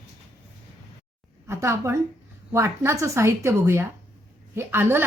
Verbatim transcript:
आता आपण वाटणाचं साहित्य बघूया. हे आलं